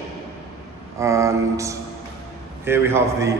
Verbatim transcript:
And here we have the